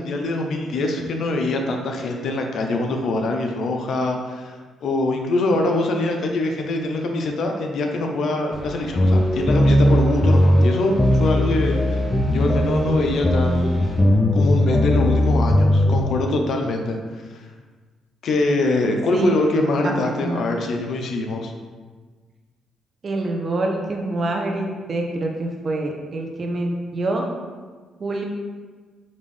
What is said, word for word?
Mundial de dos mil diez que no veía tanta gente en la calle cuando jugaba la roja, o incluso ahora vos salís a la calle y ves gente que tiene la camiseta en días que no juega la selección, o sea, tiene la camiseta por gusto, ¿no? Y eso fue algo que yo al menos no veía tan comúnmente en los últimos años, concuerdo totalmente. Que, ¿cuál fue lo que más gritaste? A ver si coincidimos. El gol que más grité creo que fue el que metió Julio